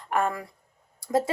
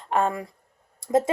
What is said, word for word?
Um, but